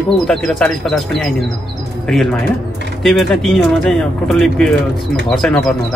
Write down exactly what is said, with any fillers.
उतातिर चालीस पचास पनि आइदिन्न रियलमा हैन। त्यही भएर चाहिँ तिनीहरुमा चाहिँ टोटली भर चाहिँ नपर्नु होला।